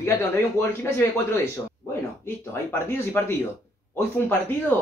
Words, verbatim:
Fíjate, donde había un jugador de Gimnasia había cuatro de esos. Bueno, listo, hay partidos y partidos. Hoy fue un partido